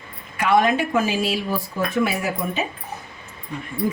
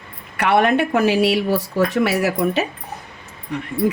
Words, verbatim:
కావాలంటే కొన్ని నీళ్ళు పోసుకోవచ్చు మెదగకుంటే.